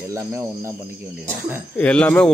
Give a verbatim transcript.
எல்லாமே ஒன்றா பண்ணிக்க வேண்டியது எல்லாமே